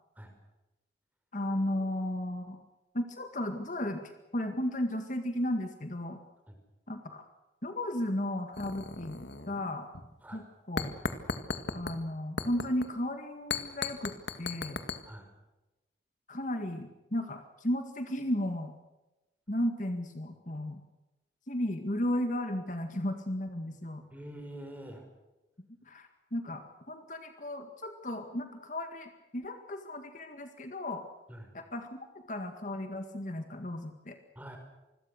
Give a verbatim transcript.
はい。あの、まちょっと、どういう、結構これ本当に女性的なんですけど、はい。なんか、ローズのハーブティーがはい。結構、あの、本当に香りが良くって、はい。かなり、なんか気持ち的にも、なんて言うんでしょう、こう、日々潤いがあるみたいな気持ちになるんですよ。ええなんか、本当にこう、ちょっと、なんか香り、リラックスもできるんですけど、はい。やっぱ華やかな香りがするじゃないですか、ローズって。はい。